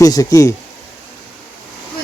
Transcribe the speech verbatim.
কি কি